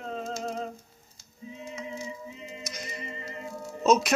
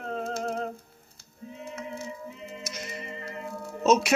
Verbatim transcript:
Okay.